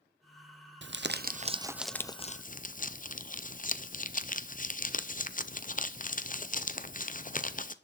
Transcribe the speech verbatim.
(no speech)